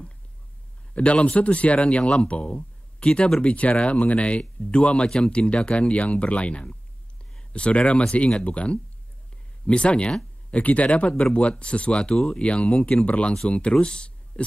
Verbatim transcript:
Dalam suatu siaran yang lampau, kita berbicara mengenai dua macam tindakan yang berlainan. Saudara masih ingat, bukan? Misalnya, kita dapat berbuat sesuatu yang mungkin berlangsung terus